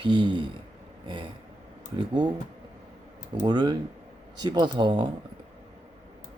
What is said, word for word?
B. 예. 그리고 요거를 찝어서